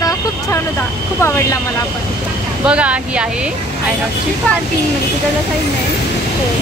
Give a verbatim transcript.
खूप छान होता, खूप आवडला मला पण. बघा ही आहे आयनॉक्सची पार्किंग, म्हणजे त्याला काही नाही.